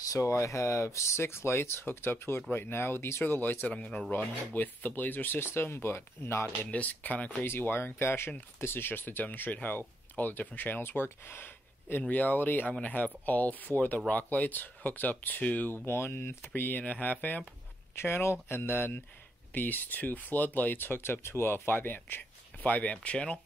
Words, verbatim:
So I have six lights hooked up to it right now. These are the lights that I'm going to run with the Blazer system, but not in this kind of crazy wiring fashion. This is just to demonstrate how all the different channels work. In reality, I'm going to have all four of the rock lights hooked up to one three and a half amp channel, and then these two floodlights hooked up to a five amp ch five amp channel.